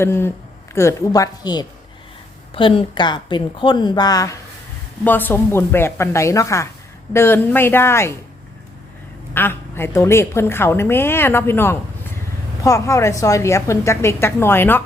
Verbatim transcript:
เป็นเกิดอุบัติเหตุเพิ่นกะเป็นคนว่าบ่สมบูรณ์แบบปานใดเนาะค่ะเดินไม่ได้อ่ะให้ตัวเลขเพิ่นเข้าในแม่เนาะพี่น้องพ่อเข้าได้ซอยเหลือเพิ่นจักเด็กจักหน่อยเนาะ